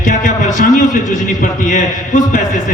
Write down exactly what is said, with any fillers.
क्या क्या परेशानियों से जूझनी पड़ती है, उस पैसे से